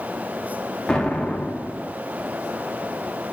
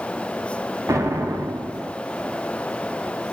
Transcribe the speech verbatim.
(no speech)